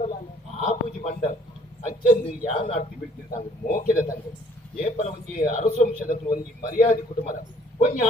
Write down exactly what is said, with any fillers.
ಆಪೂಜಿ ಬಂಡ ಅಜ್ಜಂದು ಯಾನ್ ಆರ್ತಿ ಬಿಡ್ತಿರ್ತಾಂಗ ಮೋಕೆದ ತಂಗ ಏಪಲ ಒಂಜಿ ಅರಸವಂಶದ ಒಂಜಿ ಮರ್ಯಾದೆ ಕುಟುಂಬದ